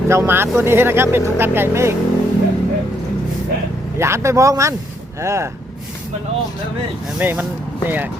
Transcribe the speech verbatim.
เจ้าหมาตัวนี้นะครับเป็นสุกันไก่เมฆหยานไปบอกมันเออมันอ้อมแล้วเมฆเมฆมันเนี่ย